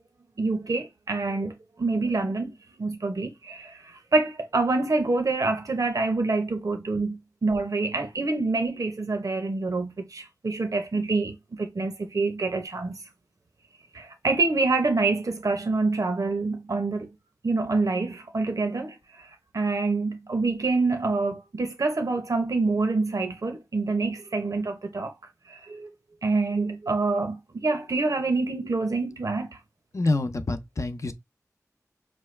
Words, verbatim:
U K and maybe London, most probably. But uh, once I go there, after that, I would like to go to Norway, and even many places are there in Europe, which we should definitely witness if we get a chance. I think we had a nice discussion on travel, on the you know on life altogether, and we can uh, discuss about something more insightful in the next segment of the talk. And uh, yeah, do you have anything closing to add? No, the but thank you